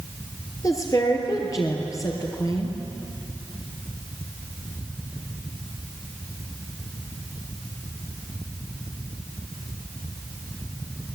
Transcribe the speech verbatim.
"It's very good, Jim," said the Queen.